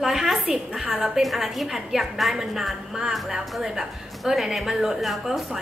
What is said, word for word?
ร้อยห้าสิบนะคะแล้วเป็นอะไรที่แพทอยากได้มานานมากแล้วก็เลยแบบเออไหนๆมันลดแล้วก็สอย